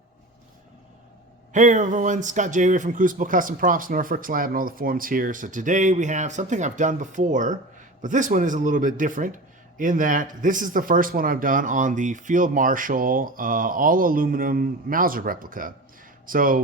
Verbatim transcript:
Hey everyone, Scott J. from Crucible Custom Props, Norfolk Lab, and all the forums here. So today we have something I've done before, but this one is a little bit different in that this is the first one I've done on the Field Marshal uh, all aluminum Mauser replica. So